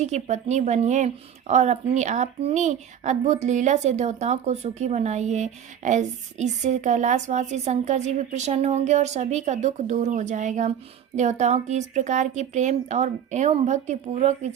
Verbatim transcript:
की पत्नी बनिए और अपनी अपनी अद्भुत लीला से देवताओं को सुखी बनाइए। इससे कैलाशवासी शंकर जी भी प्रसन्न होंगे और सभी का दुख दूर हो जाएगा। देवताओं की इस प्रकार की प्रेम और एवं भक्ति पूर्वक